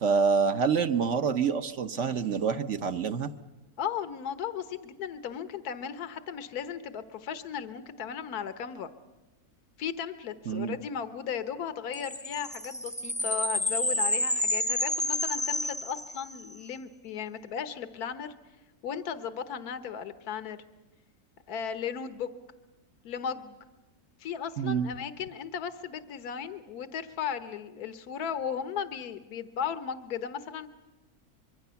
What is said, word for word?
فهل المهارة دي أصلا سهل إن الواحد يتعلمها؟ اه الموضوع بسيط جدا، انت ممكن تعملها حتى مش لازم تبقى بروفيشنال، ممكن تعملها من على كانفا. في تمبلتس اوريدي مم. موجودة، يا دوب هتغير فيها حاجات بسيطة، هتزود عليها حاجات، هتاخد مثلا تمبلت اصلا لم يعني ما تبقاش لبلانر وانت تظبطها انها تبقى لبلانر، آه لنوت بوك، لمج. في اصلا مم. اماكن انت بس بالديزاين وترفع ال- الصورة وهم بي بيطبعوا المج ده مثلا